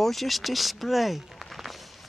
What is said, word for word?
Gorgeous display.